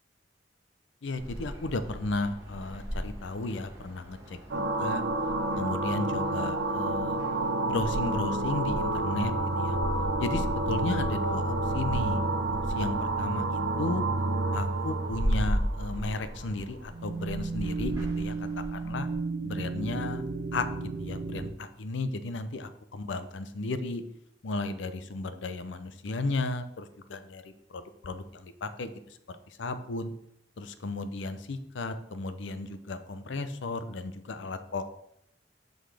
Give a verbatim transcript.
Iya, jadi aku udah pernah, eee, cari tahu ya, pernah ngecek juga, kemudian coba, eee, browsing-browsing di internet gitu ya. Jadi sebetulnya ada dua opsi nih. Opsi yang pertama itu aku punya, eee, merek sendiri atau brand sendiri gitu ya, katakanlah brandnya A gitu ya, brand A ini jadi nanti aku kembangkan sendiri, mulai dari sumber daya manusianya, terus juga dari produk-produk yang dipakai gitu seperti sabun, terus kemudian sikat, kemudian juga kompresor dan juga alat pok